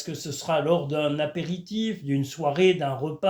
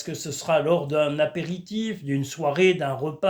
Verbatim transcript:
que ce sera lors d'un apéritif, d'une soirée, d'un repas.